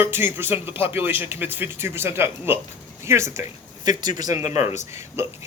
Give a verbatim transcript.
thirteen percent of the population commits fifty-two percent of... Look, here's the thing. fifty-two percent of the murders. Look,